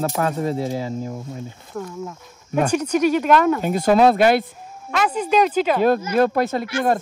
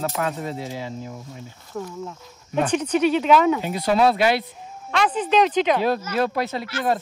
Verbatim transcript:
पाँच रुपैयाँ धेरै हान्ने हो मैले ल छिटो छिटो गीत गाऊ न thank you so much guys Ashish देऊ छिटो यो यो पैसाले के गर्छ